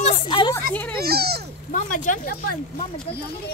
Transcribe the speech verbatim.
I was kidding. Mama jumped up on. Mama jumped up on.